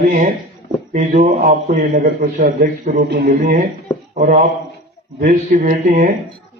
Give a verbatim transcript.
है कि जो आपको ये नगर परिषद अध्यक्ष के रूप में मिली है और आप देश की बेटी हैं।